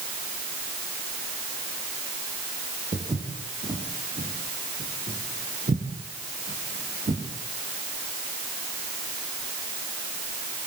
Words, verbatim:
(no speech)